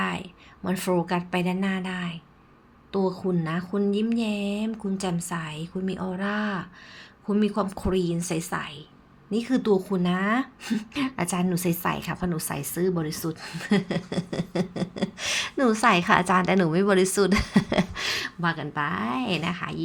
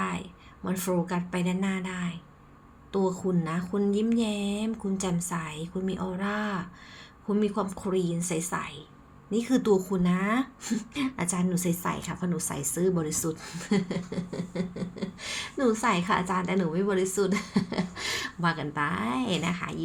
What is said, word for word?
มันโฟกัสไปด้านหน้าได้ตัวคุณนะคุณยิ้มแย้มคุณแจ่มใสคุณมีออร่าคุณมีความคลีนใสๆนี่คือตัวคุณนะ อาจารย์หนูใสๆค่ะเพราะหนูใสซื่อบริสุทธิ์ หนูใสค่ะอาจารย์แต่หนูไม่บริสุทธิ์ ว่ากันไปนะคะ